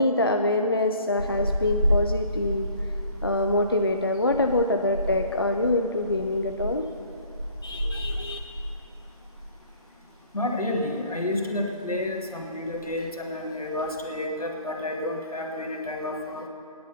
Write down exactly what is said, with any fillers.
The awareness uh, has been positive uh, motivator. What about other tech? Are you into gaming at all? Not really. I used to that play some video games and I was younger, but I don't have any time of. Uh,